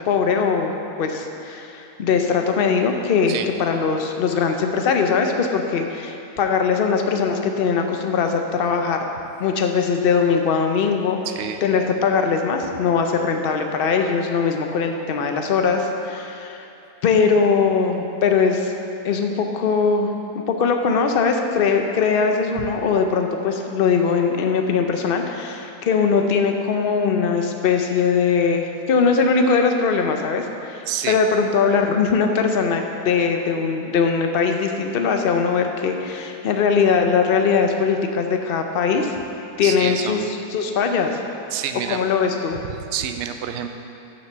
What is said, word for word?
pobre o pues de estrato medio que, que Sí, para los, los grandes empresarios, ¿sabes? Pues porque pagarles a unas personas que tienen acostumbradas a trabajar muchas veces de domingo a domingo, sí, tener que pagarles más, no va a ser rentable para ellos, lo mismo con el tema de las horas, pero, pero es, es un poco, un poco loco, ¿no? ¿Sabes? Cree, cree a veces uno, o de pronto pues lo digo en, en mi opinión personal, que uno tiene como una especie de, que uno es el único de los problemas, ¿sabes? Pero de sí, pronto hablar con una persona de, de un, de un país distinto lo hace a uno ver que en realidad las realidades políticas de cada país sí, tienen sus, son, sus fallas. sí, ¿O cómo mira, lo ves tú? sí, mira, por ejemplo.